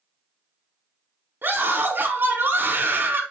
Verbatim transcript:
(no speech)